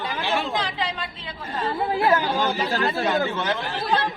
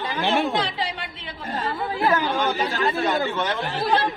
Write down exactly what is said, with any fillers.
মামু টাইম আগ দিয়ে কথা